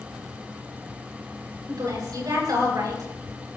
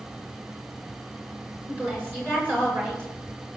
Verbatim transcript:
Bless you, that's all right.